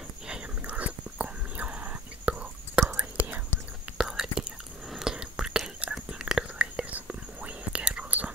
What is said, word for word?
Y ahí, amigos, comió, estuvo todo el día, amigos, todo el día, porque él, incluso él es muy guerroso,